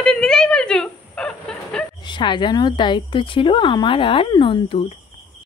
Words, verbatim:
সাজানোর দায়িত্ব ছিল আমার আর নন্টুর।